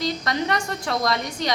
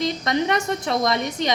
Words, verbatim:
पंद्रह सौ चौवालीस